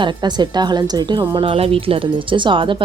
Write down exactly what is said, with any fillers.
கரெக்டாக செட் ஆகலைன்னு சொல்லிட்டு ரொம்ப நாளாக வீட்டில் இருந்துச்சு. ஸோ அதை